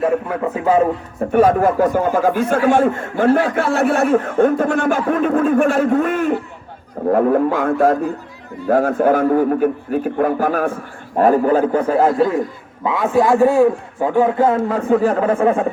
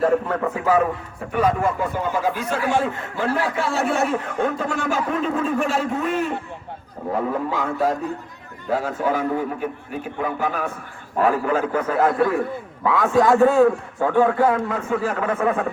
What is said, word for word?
dari pemain Persib baru setelah dua kosong. Apakah bisa kembali menekan lagi-lagi untuk menambah pundi-pundi gol dari Dwi? Terlalu lemah tadi tendangan seorang Dwi, mungkin sedikit kurang panas. Balik bola dikuasai Azril, masih Azril sodorkan maksudnya kepada salah satu